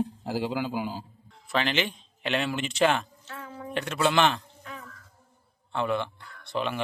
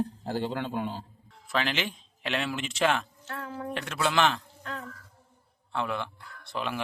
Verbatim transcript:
அதுக்கப்புறம் என்ன பண்ணணும்? ஃபைனலி எல்லாமே முடிஞ்சிடுச்சா? எடுத்துகிட்டு போகலாமா? அவ்வளோதான். சோளங்க